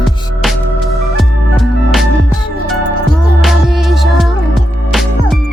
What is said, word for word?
(no speech)